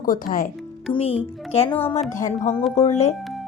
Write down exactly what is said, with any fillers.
কোথায়? তুমি কেন আমার ধ্যান ভঙ্গ করলে?